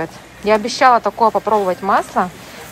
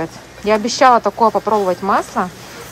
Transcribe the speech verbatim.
Я обещала такое попробовать масло.